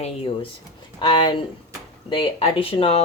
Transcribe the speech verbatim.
use. And the additional